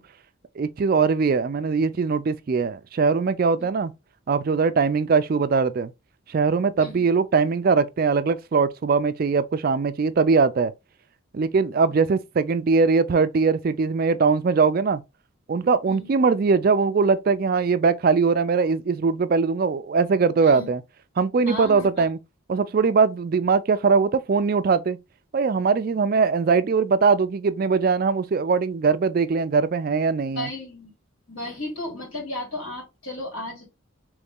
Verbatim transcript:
एक चीज़ और भी है, मैंने ये चीज़ नोटिस की है, शहरों में क्या होता है ना, आप जो उधर टाइमिंग का इशू बता रहे थे, शहरों में तब भी हम्म। ये लोग टाइमिंग का रखते हैं, अलग अलग स्लॉट, सुबह में चाहिए आपको, शाम में चाहिए, तभी आता है। लेकिन आप जैसे सेकंड टीयर या थर्ड टीयर सिटीज़ में या टाउन्स में जाओगे ना, उनका उनकी मर्जी है, जब उनको लगता है कि हाँ ये बैग खाली हो रहा है मेरा, इस इस रूट पे पहले दूंगा, वो ऐसे करते हुए आते हम्म। हैं। हमको ही नहीं हाँ पता होता मतलब। टाइम। और सबसे बड़ी बात, दिमाग क्या खराब होता है, फ़ोन नहीं उठाते। भाई हमारी चीज़ हमें एनजाइटी, और बता दो कि कितने बजे आना, हम उसी अकॉर्डिंग घर पे देख लें घर पे हैं या नहीं है। भाई वही तो मतलब, या तो आप चलो आज